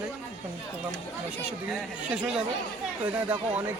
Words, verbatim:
Programme শেষের দিকে শেষ হয়ে যাবে। তো এখানে দেখো অনেক